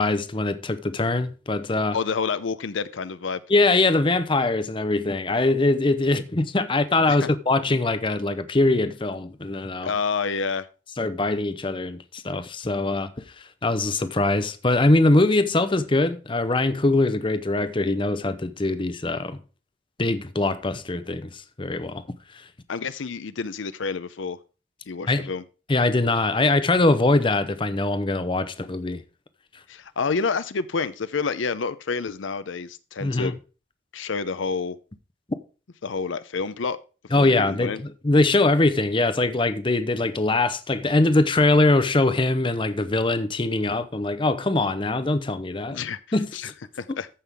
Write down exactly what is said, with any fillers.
when it took the turn, but uh oh, the whole like Walking Dead kind of vibe. Yeah, yeah, the vampires and everything. I it, it, it I thought I was just watching like a like a period film, and then uh, oh yeah, started biting each other and stuff. So uh, that was a surprise. But I mean, the movie itself is good. Uh, Ryan Coogler is a great director. He knows how to do these uh, big blockbuster things very well. I'm guessing you, you didn't see the trailer before you watched I, the film. Yeah, I did not. I, I try to avoid that if I know I'm gonna watch the movie. Oh, you know, that's a good point. Because I feel like, yeah, a lot of trailers nowadays tend mm-hmm. to show the whole, the whole like film plot. Oh yeah, they they show everything. Yeah, it's like like they did like the last, like the end of the trailer will show him and like the villain teaming up. I'm like, oh come on now, don't tell me that.